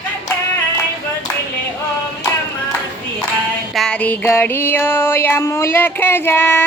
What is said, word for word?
તારી ઘડીઓ અમૂલ ખજાના